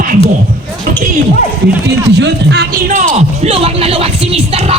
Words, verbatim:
Tago. Okay. Pintin yun. Aquino. Luwag na luwag si Mister Ro.